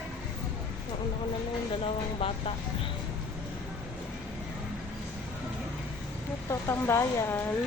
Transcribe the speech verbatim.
Nauna ko na na yung dalawang bata. Ito, tambayan.